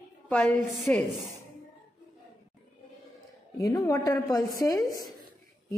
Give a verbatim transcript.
pulses. You know what are pulses?